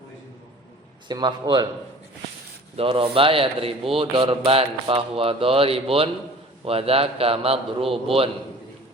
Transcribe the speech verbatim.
Isim maf'ul. Doroba yadribu dorban fahuwa doribun wa dzaka madrubun.